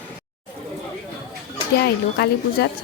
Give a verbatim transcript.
এতিয়া আহিলোঁ কালী পূজাত